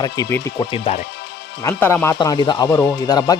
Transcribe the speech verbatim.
ಕ್ಕೆ ಭೇಟಿ ಕೊಟ್ಟಿದ್ದಾರೆ. ನಂತರ ಮಾತನಾಡಿದ ಅವರು ಇದರ ಬಗ್ಗೆ